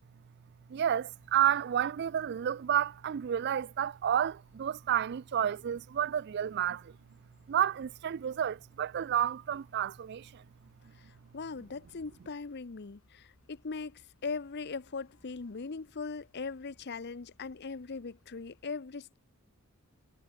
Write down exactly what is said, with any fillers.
Yes, and one day we'll look back and realize that all those tiny choices were the real magic. Not instant results, but the long term transformation. Wow, that's inspiring me. It makes every effort feel meaningful, every challenge and every victory, every